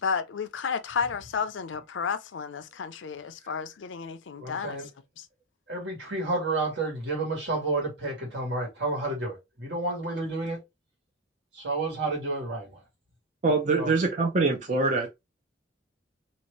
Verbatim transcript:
But we've kind of tied ourselves into a pretzel in this country as far as getting anything well, done. It seems. Every tree hugger out there, give them a shovel and a pick and tell them, all right, tell them how to do it. If you don't want the way they're doing it, show us how to do it right. Well, there, so, there's a company in Florida